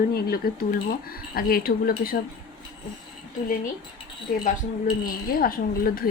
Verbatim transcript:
এগুলোকে তুলবো, আগে এঁঠোগুলোকে সব তুলে নিই, দিয়ে বাসনগুলো নিয়ে গিয়ে বাসনগুলো ধুয়ে